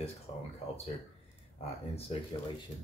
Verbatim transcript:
this clone culture uh, in circulation.